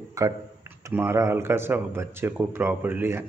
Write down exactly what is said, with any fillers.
cut मारा हल्का सा और बच्चे को प्रॉपरली